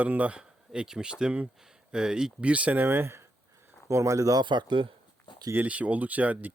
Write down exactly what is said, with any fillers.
da ekmiştim. Ee, ilk bir seneme normalde daha farklı ki gelişi oldukça